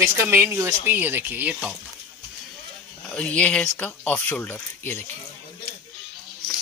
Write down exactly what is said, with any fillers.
इसका main USP ये देखिए, ये टॉप, ये है इसका ऑफ शोल्डर, ये देखिए